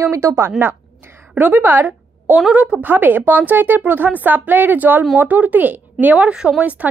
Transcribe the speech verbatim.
নিয়মিত পান না। রবিবার অনুরূপভাবে পঞ্চায়েতের প্রধান সাপ্লাইয়ের জল মোটর দিয়ে নেওয়ার সময়